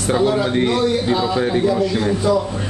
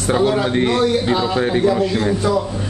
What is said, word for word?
stracolma allora, di, di trofei e riconoscimenti.